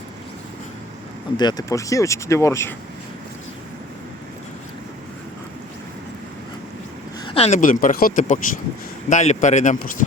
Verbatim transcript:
Де типоверхівочки ліворуч. А, не будемо переходити поки що. Далі перейдемо просто